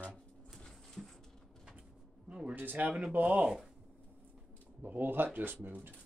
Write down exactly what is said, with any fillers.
Oh, we're just having a ball. The whole hut just moved.